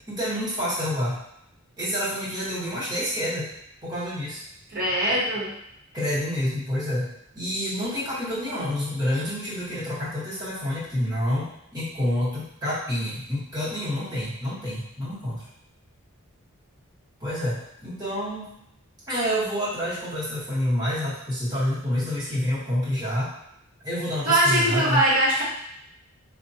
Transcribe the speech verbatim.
Então é muito fácil derrubar. Esse Serafim aqui já derrubei umas dez quedas por causa disso. Credo. Credo mesmo, pois é. E não tem capinha que eu tenho anos. O grande motivo de eu querer trocar tanto esse telefone é porque não encontro capinha. Em canto nenhum, não tem, não tem, não encontro. Pois é. Então, é, eu vou atrás de comprar esse telefone mais rápido possível. Talvez no começo da vez que vem eu compre já. Eu vou dar uma Tu acha que tu vai gastar